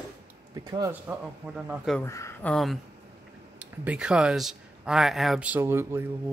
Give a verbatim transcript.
Because, uh-oh, what did I knock over? Um, because I absolutely